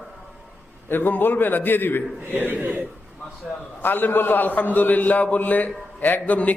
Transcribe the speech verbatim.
এরকম বলবে না দিয়ে দিবে? আলেম বললো আলহামদুলিল্লাহ বললে একদম